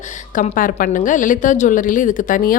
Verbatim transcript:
Compare பண்ணுங்கள். லலிதா ஜுவல்லரியில் இதுக்கு தனியாக